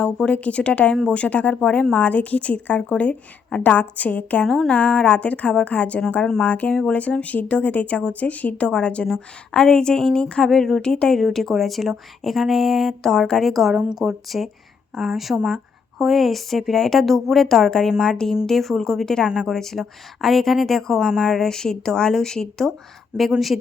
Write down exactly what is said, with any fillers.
উপরে কিছুটা টাইম বসে থাকার পরে মা দেখি চিৎকার করে ডাকছে, কেন না রাতের খাবার খাওয়ার জন্য। কারণ মাকে আমি বলেছিলাম সিদ্ধ খেতে ইচ্ছা করছে, সিদ্ধ করার জন্য। আর এই যে ইনি খাবে রুটি, তাই রুটি করেছিল। এখানে তরকারি গরম করছে সোমা, হয়ে এসছে প্রায়। এটা দুপুরের তরকারি, মা ডিম দিয়ে ফুলকপিতে রান্না করেছিল। আর এখানে দেখো আমার সিদ্ধ, আলু সিদ্ধ, বেগুন সিদ্ধ